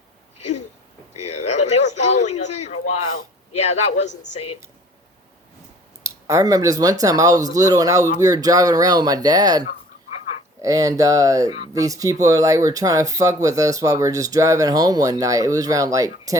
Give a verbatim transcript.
Yeah, that but was, they were following us for a while. Yeah, that was insane. I remember this one time I was little and I was we were driving around with my dad, and uh, these people are like were trying to fuck with us while we were just driving home one night. It was around like ten